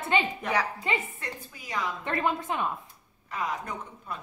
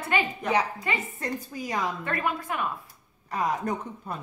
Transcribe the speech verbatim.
Today. Yeah. yeah. Okay. Since we um thirty-one percent off. Uh, no coupon.